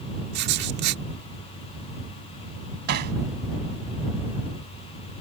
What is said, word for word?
(no speech)